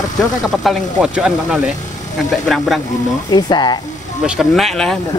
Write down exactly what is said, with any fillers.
Kerja kayak kepetal ning pojokan kono le. Ngantek berang-berang dino. Isek. Wis kenek lah.